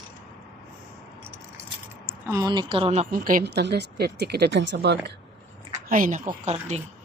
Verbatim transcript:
Amo ni karon akong kayong tagas, perti kidagan sa bag. Ay nako, karding.